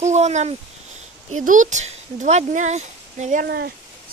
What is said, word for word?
склонам идут два дня, наверное,